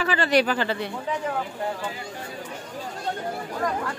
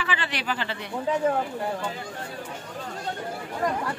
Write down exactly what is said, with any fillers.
পাখাটা দে পাখাটা দে